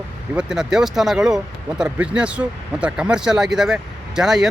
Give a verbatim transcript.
ಇವತ್ತಿನ ದೇವಸ್ಥಾನಗಳು ಒಂಥರ ಬಿಸ್ನೆಸ್ಸು, ಒಂಥರ ಕಮರ್ಷಿಯಲ್ ಆಗಿದ್ದಾವೆ. ಜನ ಏನು